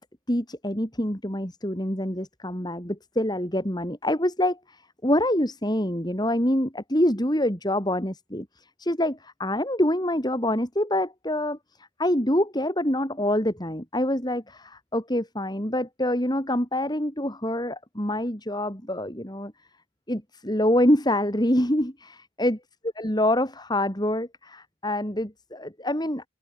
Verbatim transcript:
teach anything to my students and just come back, but still I'll get money. I was like, what are you saying? You know, I mean, at least do your job honestly. She's like, I'm doing my job honestly, but uh, I do care, but not all the time. I was like, okay, fine. But, uh, you know, comparing to her, my job, uh, you know, it's low in salary, it's a lot of hard work, and it's, uh, I mean,